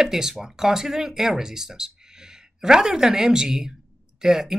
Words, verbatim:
this one, considering air resistance. Rather than mg, the